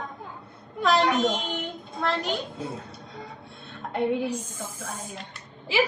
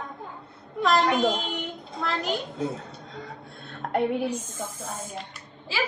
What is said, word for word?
Money. Money? I really need to talk to Arya.